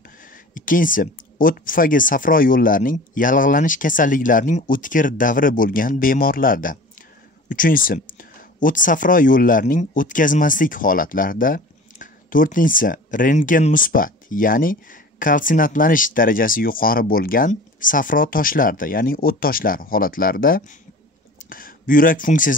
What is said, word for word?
Ikkinchisi, o't pufagi safro yo'llarining yallig'lanish kasalliklarining o'tkir davri bo'lgan bemorlarda. Uchinchisi, o't safro yo'llarining o'tkazmaslik holatlarida. To'rtinchisi, rentgen musbat, ya'ni kalsinatlanish darajasi yuqori bo'lgan safro toshlarda, ya'ni o't toshlari holatlarida. Buyrak funksiyasi